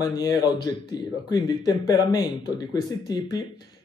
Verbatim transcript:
maniera oggettiva. Quindi il temperamento di questi tipi